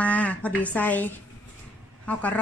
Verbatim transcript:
มาพอดีใส่เฮากระ